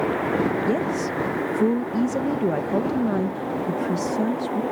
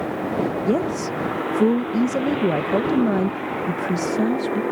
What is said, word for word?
Yes, full easily do I hold in mind the precise